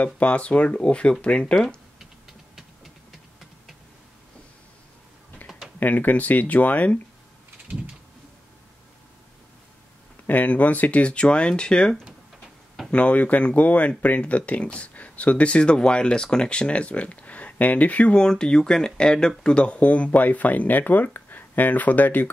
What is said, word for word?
the password of your printer, and you can see join. And once it is joined here, now you can go and print the things. So this is the wireless connection as well. And if you want, you can add up to the home Wi-Fi network, and for that you can